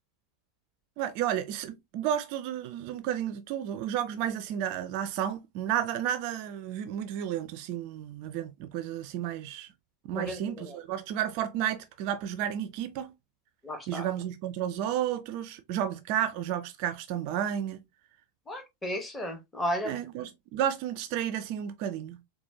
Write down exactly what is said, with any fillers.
Bem, e olha, se- gosto de, de um bocadinho de tudo. Os jogos mais assim da, da ação, nada, nada vi- muito violento, assim, aven- coisas assim mais, Uma mais simples. Eu aventura. gosto de jogar o Fortnite porque dá para jogar em equipa Lá e está. jogamos uns contra os outros. Jogo de carro, jogos de carros também. Ah, que fixe. Olha, É, gosto, gosto de me distrair assim um bocadinho.